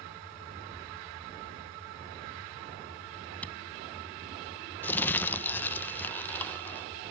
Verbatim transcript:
(no speech)